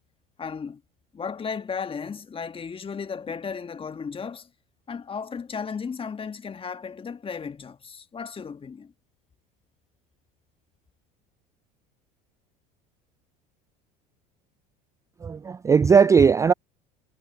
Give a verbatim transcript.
And work life balance like uh, usually the better in the government jobs, and after challenging sometimes can happen to the private jobs. What's your opinion? Exactly. And